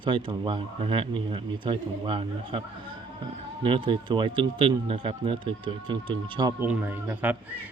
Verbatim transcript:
สร้อยทองวานนะฮะนี่ฮะมีสร้อยทองวานนะครับเนื้อสวยๆตึงๆนะครับเนื้อสวยๆตึงๆชอบองค์ไหนนะครับ